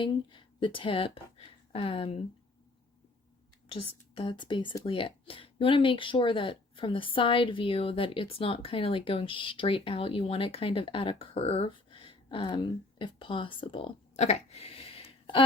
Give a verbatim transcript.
the tip. Um, just that's basically it. You want to make sure that from the side view that it's not kind of like going straight out. You want it kind of at a curve, um, if possible. Okay.